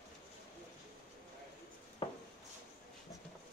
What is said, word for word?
(no speech)